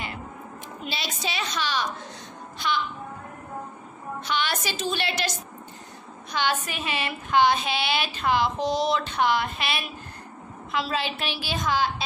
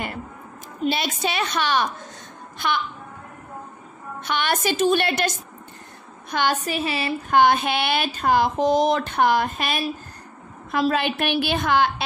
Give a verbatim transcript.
Next है हा, हा हा से टू लेटर्स, हा से हैं हा हैट, हा होट, हा हैन। हम राइट करेंगे हा